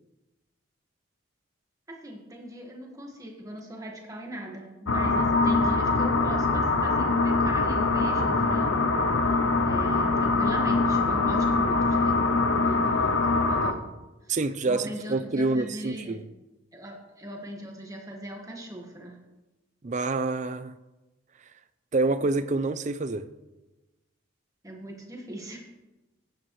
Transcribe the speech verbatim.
Assim, tem dia eu não consigo, eu não sou radical em nada. Mas assim, tem dias que eu posso passar assim no meu carro e eu vejo o frango é, tranquilamente. Eu gosto muito de ter. Eu adoro. Sim, tu Eu já se aprendi outro dia a construiu nesse fazer. sentido. Eu, a- eu aprendi outro dia a fazer alcachofra. Bah, tá aí uma coisa que eu não sei fazer. É muito difícil.